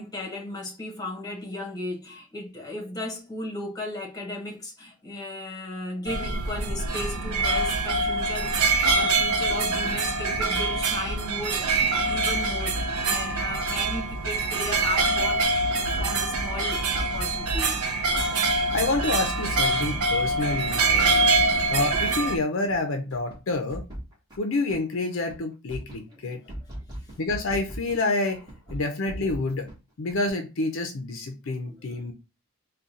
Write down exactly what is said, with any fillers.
talent must be found at young age. It if the school local academics uh, give equal space to girls, the future the future of women's cricket will shine more, even more. And uh, many cricket players are born from small opportunities. I want to ask you something personally. Uh, if you ever have a daughter, would you encourage her to play cricket? Because I feel I definitely would. Because it teaches discipline, team,